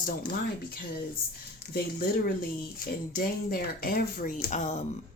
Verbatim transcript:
don't lie, because they literally, and dang, their every um